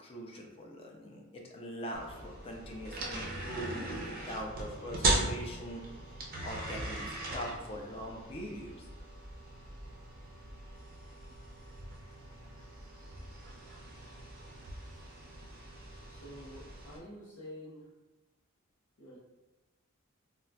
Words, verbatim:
crucial for learning. It allows for continuous improvement without the frustration of getting stuck for long periods. So, are you saying you're